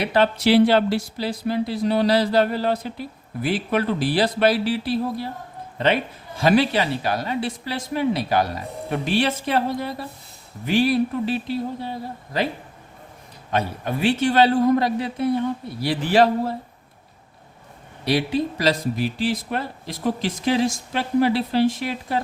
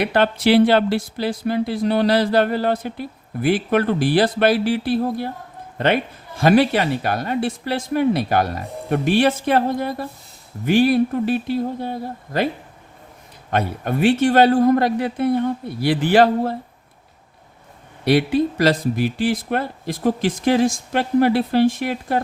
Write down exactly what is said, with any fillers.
rate of change of displacement is known as the velocity, v equal to D S by D T हो गया, right right? हमें क्या निकालना है, displacement निकालना है, तो डी एस क्या हो जाएगा, v इंटू डी टी हो जाएगा, राइट right? आइए अब v की वैल्यू हम रख देते हैं यहाँ पे, ये दिया हुआ है A T plus B T square, इसको किसके रिस्पेक्ट में डिफ्रेंशिएट कर